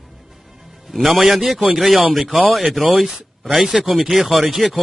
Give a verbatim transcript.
نماینده کنگره آمریکا اد رویس، رئیس کمیته خارجی